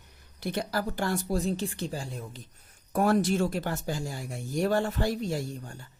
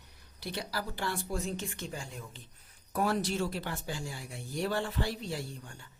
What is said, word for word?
ठीक है। अब ट्रांसपोजिंग किसकी पहले होगी, कौन जीरो के पास पहले आएगा, ये वाला फाइव या ये वाला,